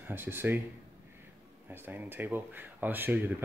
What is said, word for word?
as you see, nice dining table. I'll show you the